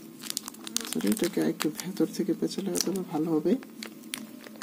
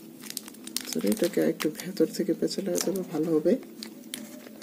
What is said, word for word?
এটাকে একটু ভেতর থেকে পেঁচে লাগাতে হবে, ভালো হবে।